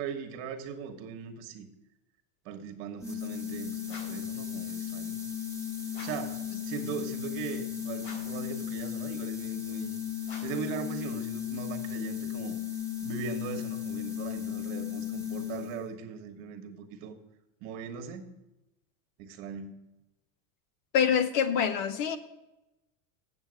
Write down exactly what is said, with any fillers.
Y quiero haber sido como tú, en, pues sí, participando justamente en eso, ¿no? Como muy extraño. O sea, siento, siento que, igual, por más que tú creías, ¿no? Igual es muy, muy, es muy raro, pues si uno siendo más tan creyente, como viviendo eso, ¿no? Como viendo toda la gente alrededor, cómo se comporta alrededor de que no está simplemente un poquito moviéndose. Extraño. Pero es que, bueno, sí.